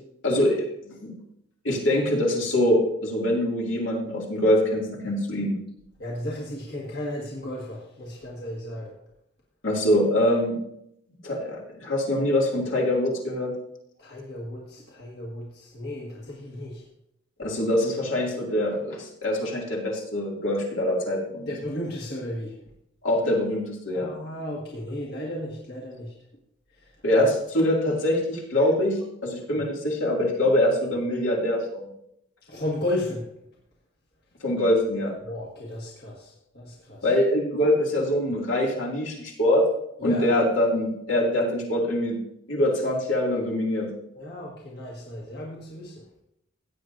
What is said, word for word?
Also ich denke, das ist so, also wenn du jemanden aus dem Golf kennst, dann kennst du ihn. Ja, die Sache ist, ich kenne keinen einzigen Golfer, muss ich ganz ehrlich sagen. Ach so, ähm, hast du noch nie was von Tiger Woods gehört? Tiger Woods, Tiger Woods, nee, tatsächlich nicht. Also das ist wahrscheinlich so der, er ist wahrscheinlich der beste Golfspieler aller Zeiten. Der berühmteste oder wie? Auch der berühmteste, ja. Ah, okay, nee, leider nicht, leider nicht. Er ist sogar tatsächlich, glaube ich, also ich bin mir nicht sicher, aber ich glaube, er ist sogar Milliardär schon. Vom Golfen? Vom Golfen, ja. Boah, okay, das ist krass, das ist krass. Weil im Golf ist ja so ein reicher Nischensport und ja. der hat dann, er, der hat den Sport irgendwie über zwanzig Jahre lang dominiert. Ja, okay, nice, nice. Ja, gut zu wissen.